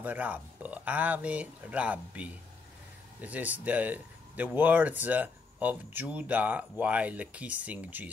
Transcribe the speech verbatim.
Rab, Ave Rabbi. This is the the words of Judah while kissing Jesus.